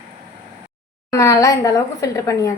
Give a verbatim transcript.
நம்ம நல்லா இந்த அளவுக்கு ஃபில்டர் பண்ணியாச்சு.